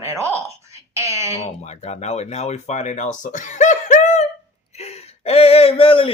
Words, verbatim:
at all. And oh my God, now, now we're finding out so... Hey, hey, Melanie.